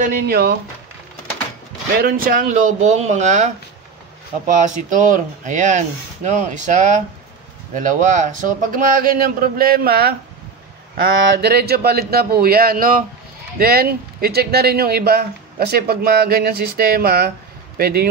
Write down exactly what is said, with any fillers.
ninyo, meron siyang lobong mga kapasitor. Ayan, no, isa, dalawa. So pag mga ganyang problema, ah, diretso palit na po yan, no. Then i-check na rin yung iba kasi pag mga ganyang sistema, pwede yung